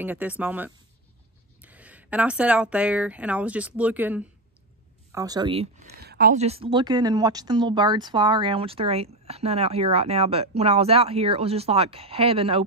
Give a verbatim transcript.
at this moment. And I sat out there and I was just looking. I'll show you. I was just looking and watching them little birds fly around, which there ain't none out here right now. But when I was out here, it was just like heaven